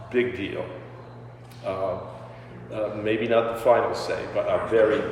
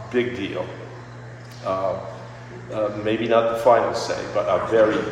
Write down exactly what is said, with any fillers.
big deal. Uh, uh, maybe not the final say, but a very